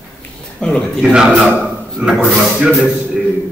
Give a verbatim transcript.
Bueno, lo que tiene la, la, la correlación es... Eh,